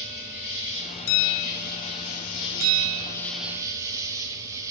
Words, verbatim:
(no speech)